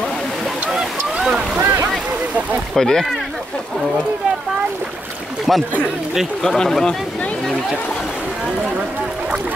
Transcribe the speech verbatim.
คอยเดี๋ยวมันดิก็มัน